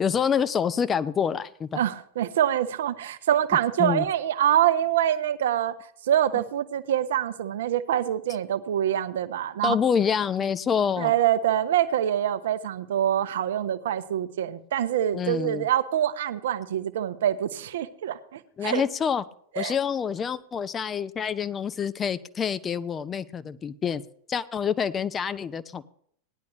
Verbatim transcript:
有时候那个手势改不过来。哦、没错没错，什么 Ctrl，、嗯、因为哦，因为那个所有的复制贴上什么那些快速键也都不一样，对吧？都不一样，没错。对对对 ，Mac 也有非常多好用的快速键，但是就是要多按，嗯、不然其实根本背不起来。没错。我希望，我希望我下一下一间公司可以配给我 Mac 的笔电，这样我就可以跟家里的同